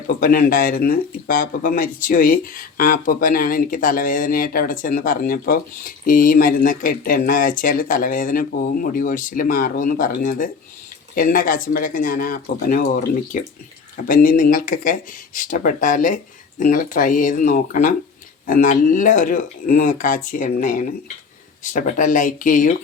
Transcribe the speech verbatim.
അപ്പൂപ്പൻ ഉണ്ടായിരുന്നു. ഇപ്പോൾ ആ അപ്പൂപ്പൻ മരിച്ചുപോയി. ആ അപ്പൂപ്പനാണ് എനിക്ക് തലവേദനയായിട്ട് അവിടെ ചെന്ന് പറഞ്ഞപ്പോൾ ഈ മരുന്നൊക്കെ ഇട്ട് എണ്ണ കാച്ചിയാൽ തലവേദന പോവും, മുടി കൊഴിച്ചിൽ മാറുമെന്ന് പറഞ്ഞത്. എണ്ണ കാച്ചുമ്പോഴൊക്കെ ഞാൻ ആ അപ്പൂപ്പനെ ഓർമ്മിക്കും. അപ്പം ഇനി നിങ്ങൾക്കൊക്കെ ഇഷ്ടപ്പെട്ടാൽ നിങ്ങൾ ട്രൈ ചെയ്ത് നോക്കണം. നല്ല ഒരു കാച്ചിയ എണ്ണയാണ്. ഇഷ്ടപ്പെട്ടാൽ ലൈക്ക് ചെയ്യൂ.